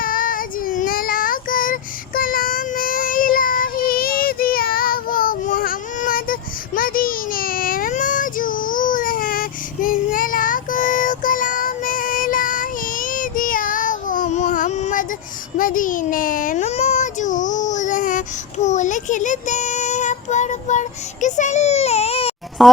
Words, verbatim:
आज न लाकर कलाम इलाही दिया वो मोहम्मद मदीने में मौजूद है, जिसने लाकर कलाम इलाही दिया वो मोहम्मद मदीने में मौजूद है। फूल खिलते हैं पढ़ पढ़ के सल्ले